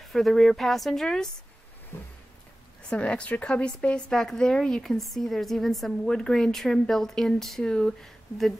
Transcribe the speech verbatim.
For the rear passengers, some extra cubby space back there. You can see there's even some wood grain trim built into the